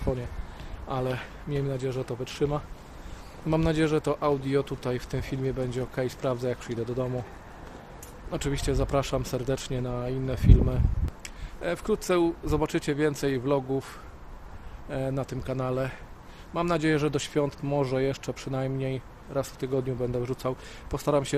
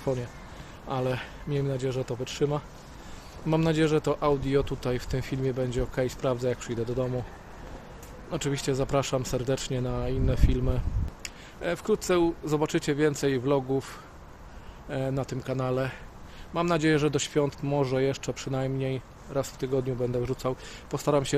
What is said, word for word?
telefonie, ale miejmy nadzieję, że to wytrzyma. Mam nadzieję, że to audio tutaj w tym filmie będzie ok. Sprawdzę, jak przyjdę do domu. Oczywiście zapraszam serdecznie na inne filmy. Wkrótce zobaczycie więcej vlogów na tym kanale. Mam nadzieję, że do świąt może jeszcze przynajmniej raz w tygodniu będę wrzucał. Postaram się